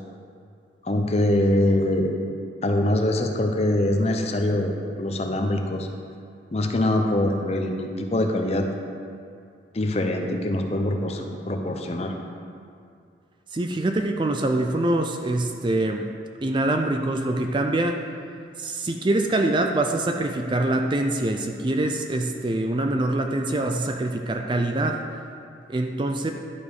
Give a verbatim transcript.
aunque algunas veces creo que es necesario los alámbricos, más que nada por el tipo de calidad diferente que nos pueden propor- proporcionar. Sí, fíjate que con los audífonos, este, inalámbricos, lo que cambia, si quieres calidad, vas a sacrificar latencia y si quieres, este, una menor latencia, vas a sacrificar calidad. Entonces,